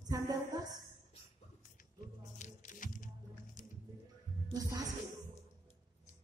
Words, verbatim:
Sandal tas? No es fácil.